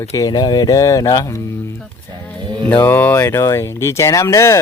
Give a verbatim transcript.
โอเคเด้อเด้อเนาะโดยโดยดีใจนำเด้อ